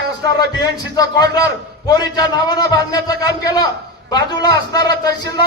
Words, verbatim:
असणारा बीएनसीचा कॉरिडॉर पोरीच्या नावानं बांधण्याचं काम केलं. बाजूला असणारा तहसीलदार